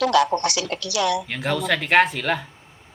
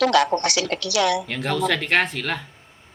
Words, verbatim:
itu nggak aku kasih ke dia. Ya nggak usah dikasih lah.